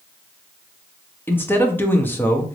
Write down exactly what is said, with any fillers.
Instead of doing so,